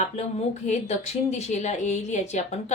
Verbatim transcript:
आपलं मुख हे दक्षिण दिशेला येईल याची आपण